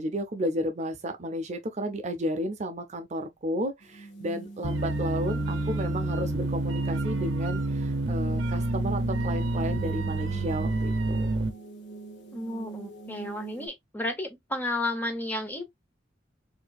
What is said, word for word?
Jadi aku belajar bahasa Malaysia itu karena diajarin sama kantorku dan lambat laun aku memang harus berkomunikasi dengan, eee, customer atau klien-klien dari Malaysia waktu itu. Oh, oke. Wah, ini berarti pengalaman yang ini